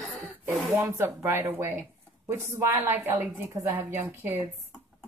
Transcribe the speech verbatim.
it warms up right away, which is why I like L E D, because I have young kids